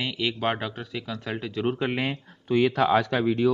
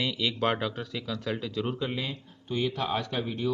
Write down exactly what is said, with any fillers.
एक बार डॉक्टर से कंसल्ट जरूर कर लें। तो ये था आज का वीडियो।